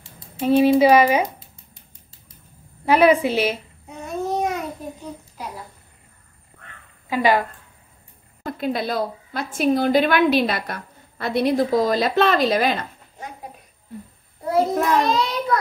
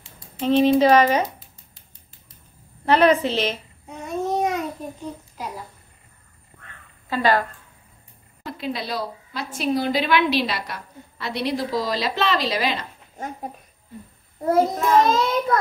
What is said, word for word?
എങ്ങനെയുണ്ട് വാവ? നല്ല രസില്ലേ? കണ്ടോ നമുക്കുണ്ടല്ലോ മച്ചിങ് കൊണ്ട് ഒരു വണ്ടി ഉണ്ടാക്കാം. അതിന് ഇതുപോലെ പ്ലാവില വേണം.